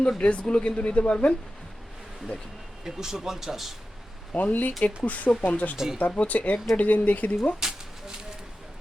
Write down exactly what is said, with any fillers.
ড্রেসগুলো কিন্তু নিতে পারবেন। দেখেন একুশশো পঞ্চাশ, অনলি একুশশো পঞ্চাশ টাকা। তারপর হচ্ছে একটা ডিজাইন দেখিয়ে দিব,